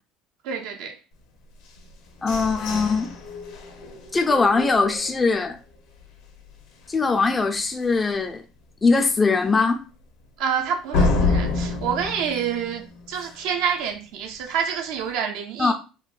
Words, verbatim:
对对对。嗯，这个网友是这个网友是一个死人吗？呃，他不是死人，我给你就是添加一点提示，他这个是有点灵异。嗯，